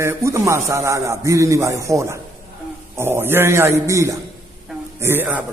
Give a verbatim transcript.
ဥဒ္ဓမစာရာကဘီရင်းနေပါလေဟောလာဩရန်ရာကြီးပြီးလာအေးအဲ့